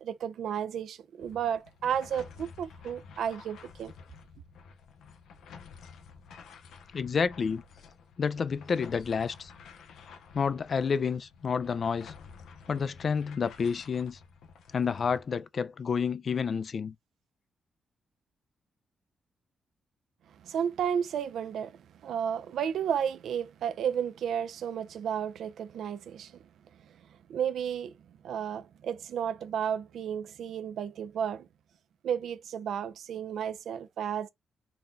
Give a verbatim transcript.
recognition, but as a proof of who I became. Exactly. That's the victory that lasts. Not the early wins, not the noise, but the strength, the patience, and the heart that kept going even unseen. Sometimes I wonder, uh, why do I e- uh, even care so much about recognition? Maybe uh, it's not about being seen by the world. Maybe it's about seeing myself as